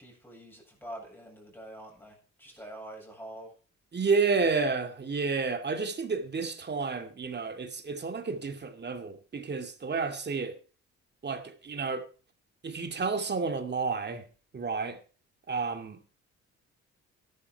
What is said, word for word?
people use it for bad at the end of the day, aren't they? Just A I as a whole. Yeah, yeah. I just think that this time, you know, it's it's on like a different level because the way I see it, like, you know, if you tell someone a lie, right, um,